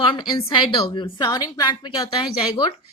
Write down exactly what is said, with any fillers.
formed inside the ovule. Flowering plant में क्या होता है? जाइगोट